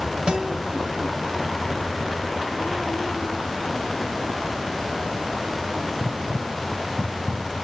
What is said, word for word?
(no speech)